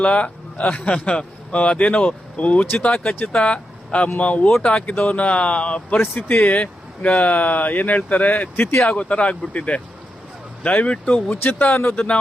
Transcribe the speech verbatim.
ಅದೇನೋ ಉಚಿತ ಖಚಿತ ಓಟ್ ಹಾಕಿದವನ ಪರಿಸ್ಥಿತಿ ಏನ್ ಹೇಳ್ತಾರೆ ತಿಥಿ ಆಗೋ ತರ ಆಗ್ಬಿಟ್ಟಿದೆ. ದಯವಿಟ್ಟು ಉಚಿತ ಅನ್ನೋದನ್ನ